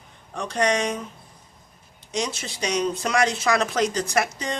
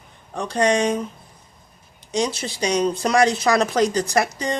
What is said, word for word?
Okay. Interesting. Somebody's trying to play detective.